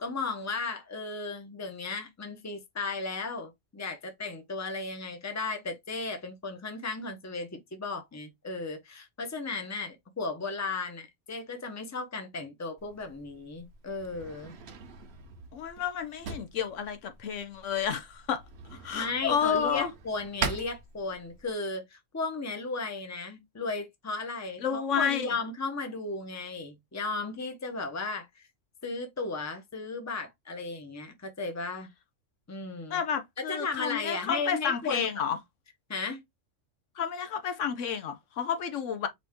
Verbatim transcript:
ก็มองว่าเออเดี๋ยวเนี้ยมันฟรีสไตล์แล้วอยากจะแต่งตัวอะไรยังไงก็ได้แต่เจ้เป็นคนค่อนข้างคอนเซอร์เวทีฟที่บอกไงเออเพราะฉะนั้นน่ะหัวโบราณน่ะเจ๊ก็จะไม่ชอบการแต่งตัวพวกแบบนี้เออโอ้ยว่ามันไม่เห็นเกี่ยวอะไรกับเพลงเลยอะไม่โอ้เขาเรียกคนเนี่ยเรียกคนคือพวกเนี้ยรวยนะรวยเพราะอะไรรเพราะควนยยอมเข้ามาดูไงยอมที่จะแบบว่าซื้อตั๋วซื้อบัตรอะไรอย่างเงี้ยเข้าใจป่ะอืมแต่แบบแล้วคือจะทำเขาอะไรไม่ได้อ่ะเข้าให้ไปให้ฟังเพคนลงเหรอฮะเขาไม่ได้เข้าไปฟังเพลงเหรอเขาเข้าไปดูแบบ